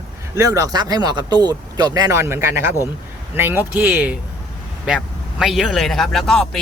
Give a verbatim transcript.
เลือกดอกซับให้เหมาะกับตู้จบแน่นอนเหมือนกันนะครับผมในงบที่แบบไม่เยอะเลยนะครับแล้วก็